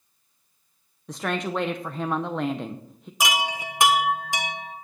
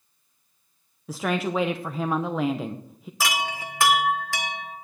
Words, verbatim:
The stranger waited for him on the landing. He